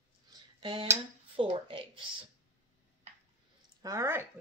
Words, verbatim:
and four eighths. All right.